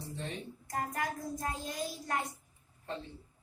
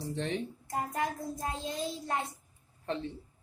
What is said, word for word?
समझाएं काका गंजाए लाई फली।